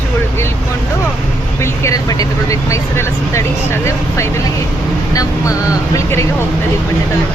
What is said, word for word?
ಇಳ್ಕೊಂಡು ಬಿಳ್ಕೆರೆಯಲ್ಲಿ ಬಟ್ಟೆ ತಗೊಳ್ಬೇಕು. ಮೈಸೂರೆಲ್ಲ ಸುತ್ತಾಡಿ ಇಷ್ಟ ಆದರೆ ಫೈನಲಿ ನಮ್ಮ ಬಿಳ್ಕೆರೆಗೆ ಹೋಗ್ತಾ ಇದ್ದೀವಿ ಬಟ್ಟೆ ತಗೊಳ್ಬೇಕು.